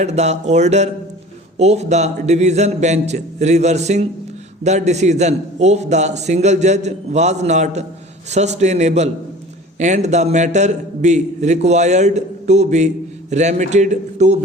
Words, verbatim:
the order of the division bench reversing the decision of the single judge was not sustainable and the matter be required to be remitted to